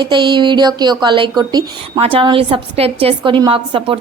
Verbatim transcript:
అయితే ఈ వీడియోకి ఒక లైక్ కొట్టి మా ఛానల్ని సబ్స్క్రైబ్ చేసుకొని మాకు సపోర్ట్